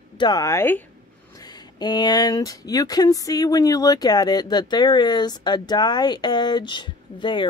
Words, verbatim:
die. And you can see when you look at it that there is a die edge there.